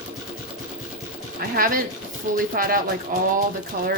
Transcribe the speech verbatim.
I haven't fully thought out like all the colors